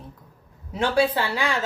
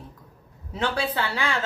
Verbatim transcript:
No pesa nada.